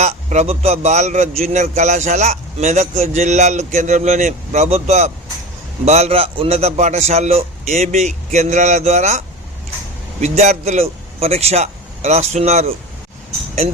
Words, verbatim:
ప్రభుత్వ బాలర జూనియర్ కళాశాల, మెదక్ జిల్లా కేంద్రంలోని ప్రభుత్వ బాలర ఉన్నత పాఠశాలలో ఏబీ కేంద్రాల ద్వారా విద్యార్థులు పరీక్ష రాస్తున్నారు.